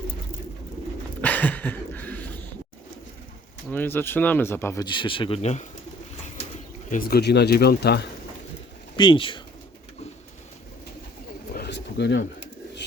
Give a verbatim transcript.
No i zaczynamy zabawę dzisiejszego dnia. Jest godzina dziewiąta pięć. Zaraz poganiamy.